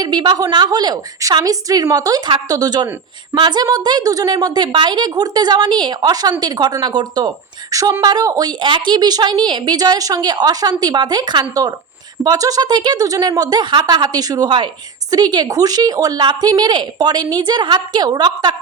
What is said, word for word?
বিবাহ না হলেও স্বামী স্ত্রীর মতোই থাকতো দুজন। মাঝে মধ্যেই দুজনের মধ্যে বাইরে ঘুরতে যাওয়া নিয়ে অশান্তির ঘটনা ঘটত। সোমবারও ওই একই বিষয় নিয়ে বিজয়ের সঙ্গে অশান্তি বাঁধে খান্তর। বচসা থেকে দুজনের মধ্যে হাতাহাতি শুরু হয়। স্ত্রীকে ঘুষি ও লাথি মেরে পরে নিজের হাতকেও রক্তাক্ত